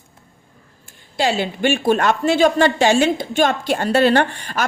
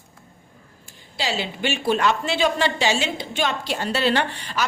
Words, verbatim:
talent, बिल्कुल आपने जो अपना टैलेंट जो आपके अंदर है ना,